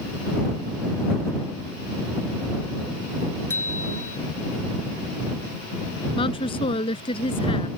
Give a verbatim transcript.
Montresor lifted his hand.